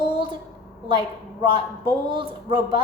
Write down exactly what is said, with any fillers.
bold, like bold, robust.